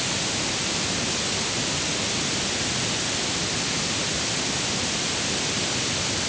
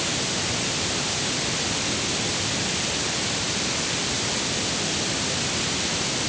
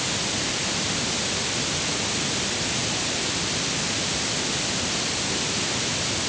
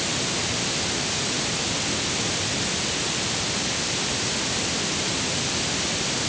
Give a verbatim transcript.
(no speech)